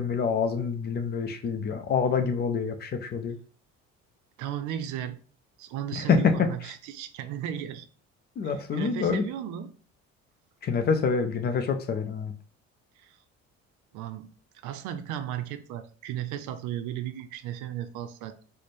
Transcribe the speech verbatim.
Böyle ağzım dilim böyle şey yapıyor. Ağda gibi oluyor. Yapış yapış oluyor. Tamam ne güzel. Onun dışında bir bardak süt iç. Kendine gel. Nasıl? Künefe seviyor musun? Künefe severim. Künefe çok severim. Evet. Lan aslında bir tane market var. Künefe satılıyor. Böyle bir gün künefe münefe alsak.